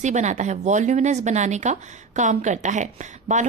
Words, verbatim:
बनाता है, वॉल्यूमिनस बनाने का काम करता है। बालों